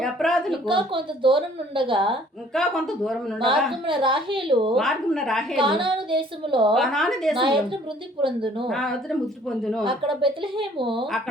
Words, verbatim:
అపరాధులు ఇంకా కొంత దూరం ఉండగా ఇంకా కొంత దూరం ఉండగా రాహేలు మార్గమున రాహేలు కానాను దేశములో కానాను దేశములో నా ఎదుట మృతి పొందును నా ఎదుట మృతి పొందును అక్కడ బెత్లెహేము